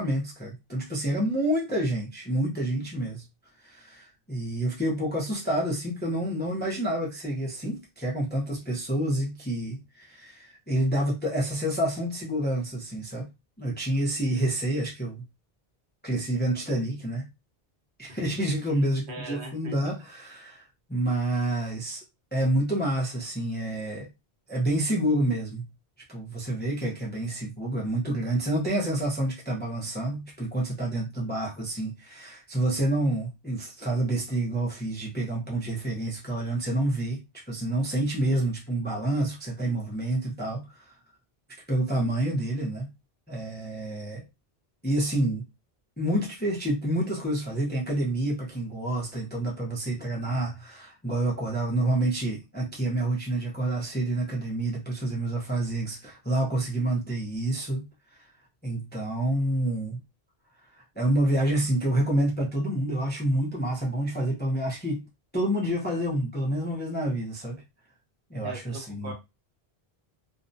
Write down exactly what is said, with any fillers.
cara. Então, tipo assim, era muita gente, muita gente mesmo. E eu fiquei um pouco assustado, assim, porque eu não, não imaginava que seria assim, que eram tantas pessoas e que ele dava essa sensação de segurança, assim, sabe? Eu tinha esse receio, acho que eu cresci vendo Titanic, né? A gente ficou medo de, de afundar, mas é muito massa, assim, é, é bem seguro mesmo. Tipo, você vê que é, que é bem seguro, é muito grande. Você não tem a sensação de que tá balançando, tipo, enquanto você tá dentro do barco, assim. Se você não faz a besteira igual eu fiz, de pegar um ponto de referência e ficar olhando, você não vê. Tipo assim, não sente mesmo, tipo, um balanço, que você tá em movimento e tal. Acho que pelo tamanho dele, né? É, E assim, muito divertido. Tem muitas coisas pra fazer. Tem academia pra quem gosta, então dá pra você ir treinar. Igual eu acordava, normalmente aqui a minha rotina de acordar cedo e ir na academia, depois fazer meus afazeres. Lá eu consegui manter isso. Então, é uma viagem assim que eu recomendo pra todo mundo. Eu acho muito massa, é bom de fazer pelo menos. Acho que todo mundo devia fazer um, pelo menos uma vez na vida, sabe? Eu É, acho eu assim. concordo.